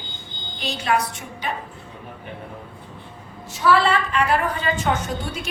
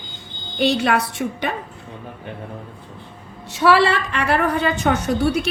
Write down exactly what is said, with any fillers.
এই গ্লাস চুটটা ছ লাখ এগারো হাজার ছশো দুদিকে